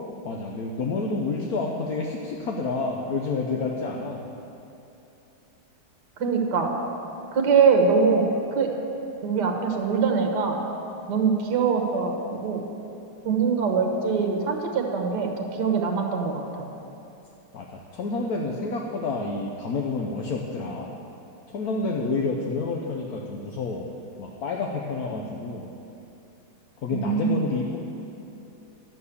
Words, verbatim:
맞아. 너무나도 물지도 않고 되게 씩씩하더라. 요즘 애들 같지 않아. 그니까 그게 너무 그 우리 앞에서 울던 애가 너무 귀여웠어가지고 동물과 월지 산책했던 게 더 기억에 남았던 것 같아. 맞아. 첨성대는 생각보다 이 밤에 보면 멋이 없더라. 첨성대는 오히려 조명을 켜니까 좀 무서워. 막 빨갛게 켜놔가지고 거기 낮에 보는 게 이쁘.